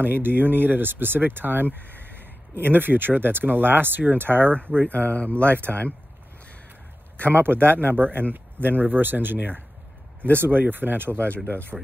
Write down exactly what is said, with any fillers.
money do you need at a specific time in the future that's going to last your entire um, lifetime? Come up with that number and then reverse engineer. And this is what your financial advisor does for you.